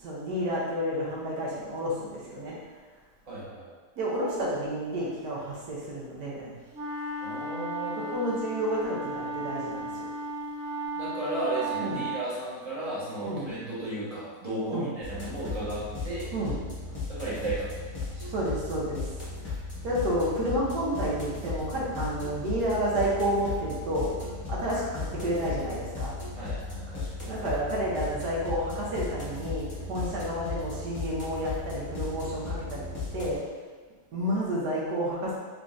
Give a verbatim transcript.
そのディーラーと言われる販売会社に卸すんですよね。はい、で卸した時に電気が発生するので、あこの需要が短期になって大事なんですよ。だからあれですね、ディーラーさんからそのトレンドというか動向みたいなのも伺って、うん、だからやりたいか。そうですそうです。であと車本体で言ってもあのディーラーが在庫を持ってると新しく買ってくれないじゃないですか。はい、だから彼らの在庫を履かせるために本社側でも シーエム をやったりプロモーションをかけたりして、まず在庫を履かせ